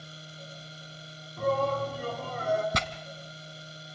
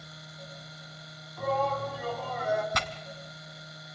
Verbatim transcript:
Cross the Ohio.